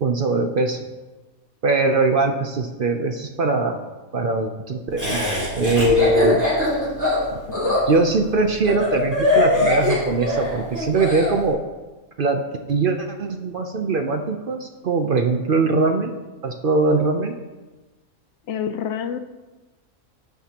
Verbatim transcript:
con sobrepeso. Pero igual, pues, este, eso es para, para otro tema. Eh, yo sí prefiero también que la comida japonesa, porque siento que tiene como platillos más emblemáticos, como por ejemplo el ramen. ¿Has probado el ramen? El ramen.